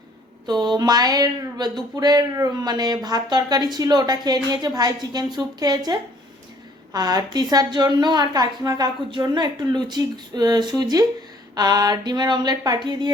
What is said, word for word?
তো মায়ের দুপুরের মানে ভাত তরকারি ছিল, ওটা খেয়ে নিয়েছে, ভাই চিকেন স্যুপ খেয়েছে, আর তিসার জন্য আর কাকিমা কাকুর জন্য একটু লুচি সুজি আর ডিমের অমলেট পাঠিয়ে দিয়ে